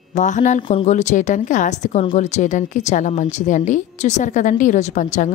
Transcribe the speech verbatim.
వాహనాలు కొనుగోలు చేయడానికి, ఆస్తి కొనుగోలు చేయడానికి చాలా మంచిది అండి. చూసారు కదండి ఈరోజు పంచాంగం.